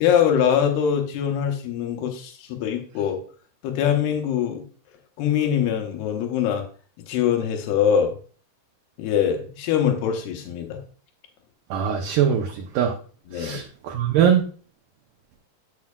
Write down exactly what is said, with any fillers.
대학을 나와도 지원할 수 있는 곳 수도 있고 또 대한민국 국민이면 뭐 누구나 지원해서 예, 시험을 볼 수 있습니다. 아, 시험을 볼 수 있다? 네. 그러면